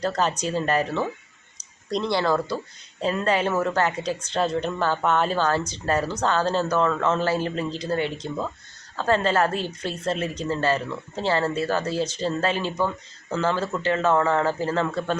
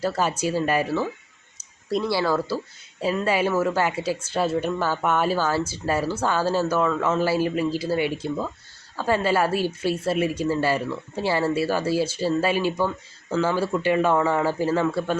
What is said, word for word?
ഒക്കെ കാച്ചിയതുണ്ടായിരുന്നു. പിന്നെ ഞാൻ ഓർത്തു എന്തായാലും ഒരു പാക്കറ്റ് എക്സ്ട്രാ ചൂടൻ പാല് വാങ്ങിച്ചിട്ടുണ്ടായിരുന്നു, സാധനം എന്തോ ഓൺലൈനിൽ ബ്ലിങ്കിറ്റിൽ നിന്ന് മേടിക്കുമ്പോൾ. അപ്പോൾ എന്തായാലും അത് ഫ്രീസറിൽ ഇരിക്കുന്നുണ്ടായിരുന്നു. അപ്പോൾ ഞാൻ എന്ത് ചെയ്തു, അത് വിചാരിച്ചിട്ട് എന്തായാലും ഇനിയിപ്പം ഒന്നാമത് കുട്ടികളുടെ ഓണമാണ്, പിന്നെ നമുക്കിപ്പം